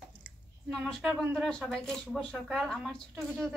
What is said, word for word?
नमस्कार बंधुरा सबाइके शुभ सकाल। आमार छोटो भिडियोते